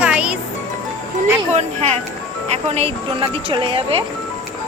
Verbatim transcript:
Guys এখন হ্যাঁ এখন এই ডোনাদি চলে যাবে।